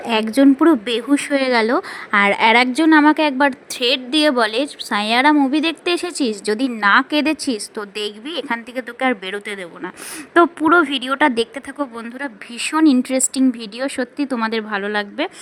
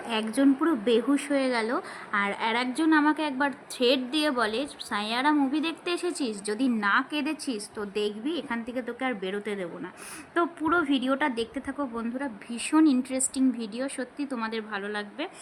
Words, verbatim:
একজন পুরো বেহুশ হয়ে গেল আর আর একজন আমাকে একবার থ্রেড দিয়ে বলে, সাইয়ারা মুভি দেখতে এসেছিস, যদি না কেঁদেছিস তো দেখবি এখান থেকে তোকে আর বেরোতে দেবো না। তো পুরো ভিডিওটা দেখতে থাকো বন্ধুরা, ভীষণ ইন্টারেস্টিং ভিডিও, সত্যি তোমাদের ভালো লাগবে।